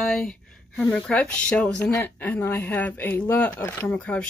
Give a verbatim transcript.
I Hermit crab shells in it, and I have a lot of hermit crab